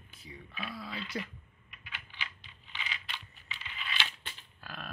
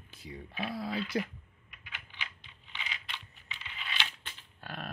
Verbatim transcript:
きゅう。あー、いっちゃう。あー。